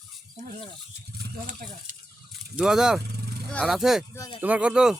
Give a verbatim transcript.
দু হাজার আর আছে তোমার কত?